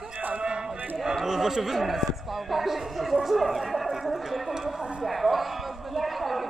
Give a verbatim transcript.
No właśnie wyzwę.